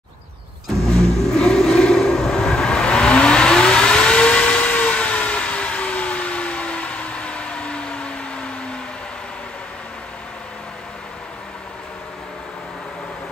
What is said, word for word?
(no speech)